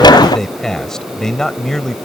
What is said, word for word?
the day they passed may not merely